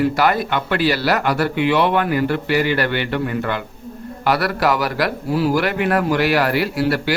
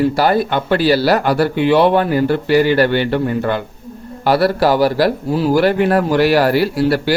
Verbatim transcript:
என் தாய் அப்படியல்ல, அதற்கு யோவான் என்று பெயரிட வேண்டும் என்றாள். அதற்கு அவர்கள், உன் உறவினர் முறையாரில் இந்த